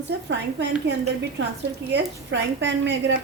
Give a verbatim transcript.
Frying pan के अंदर भी ट्रांसफ़र किया है। फ्राइंग पैन में अगर आप